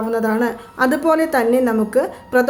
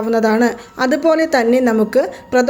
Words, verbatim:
വുന്നതാണ്. അതുപോലെ തന്നെ നമുക്ക് പ്രദോഷ